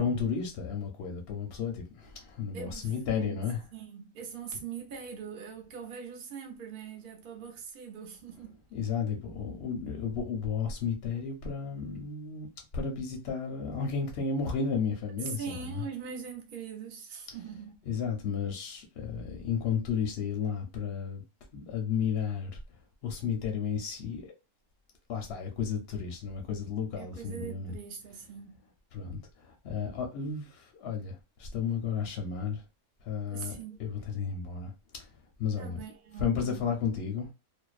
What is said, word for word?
Para um turista é uma coisa, para uma pessoa é tipo, não vou ao Eu, cemitério, não é? sim, eu sou um cemitério, é o que eu vejo sempre, né? Já estou aborrecido. Exato, tipo, o- o- eu vou eu vou ao cemitério para, para visitar alguém que tenha morrido da minha família, sei lá, não Sim, é? os meus entes queridos. Exato, mas eh, enquanto turista ir lá para admirar o cemitério em si, lá está, é coisa de turista, não é coisa de É local, coisa de definitivamente. turista, assim. Pronto. Ah, ó, olha, estão-me agora a chamar, ah, Sim, eu vou ter de ir embora. Mas está olha, bem, foi um amor. prazer falar contigo.